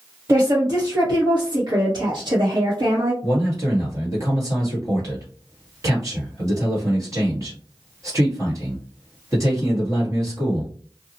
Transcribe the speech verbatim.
There's some disreputable secret attached to the Hare family. One after another, the commissars reported. Capture of the telephone exchange, street fighting, the taking of the Vladimir school,